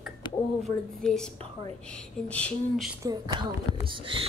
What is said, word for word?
over this part and change their colors.